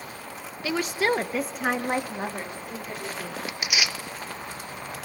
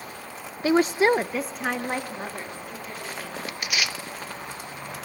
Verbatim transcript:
They were still at this time like lovers.